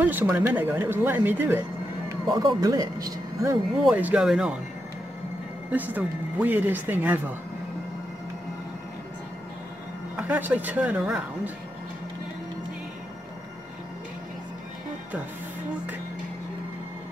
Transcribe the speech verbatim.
I went somewhere a minute ago and it was letting me do it, but I got glitched. I don't know what is going on. This is the weirdest thing ever. I can actually turn around. What the fuck?